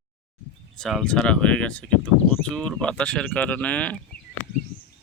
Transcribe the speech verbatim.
চাল ছাড়া হয়ে গেছে, কিন্তু প্রচুর বাতাসের কারণে